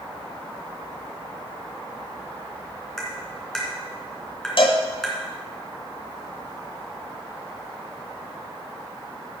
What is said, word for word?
(no speech)